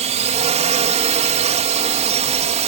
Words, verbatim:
(no speech)